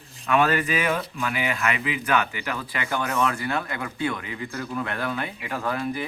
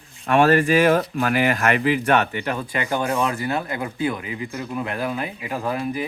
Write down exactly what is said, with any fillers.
আমাদের যে মানে হাইব্রিড জাত এটা হচ্ছে একেবারে অরিজিনাল, একবার পিওর, এর ভিতরে কোনো ভেজাল নাই। এটা ধরেন যে